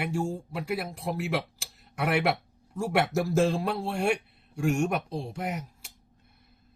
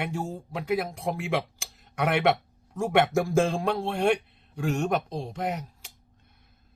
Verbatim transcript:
แมนยูมันก็ยังพอมีแบบอะไรแบบรูปแบบเดิมๆมั่งเว้ยเฮ้ยหรือแบบโอ้แป้ง